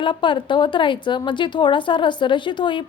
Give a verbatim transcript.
परतवत राहायचं, म्हणजे थोडासा रसरशीत होई